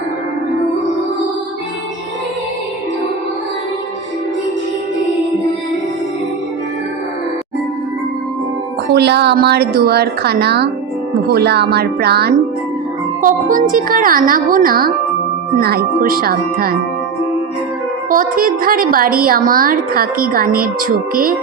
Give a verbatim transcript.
খোলা আমার দুয়ারখানা, ভোলা আমার প্রাণ, কখন যে কার আনাগোনা নাইকো সাবধান। পথের ধারে বাড়ি আমার, থাকি গানের ঝোঁকে।